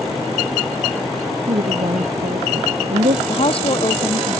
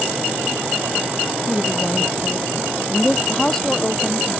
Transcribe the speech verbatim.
Beautiful, wonderful. And this house will open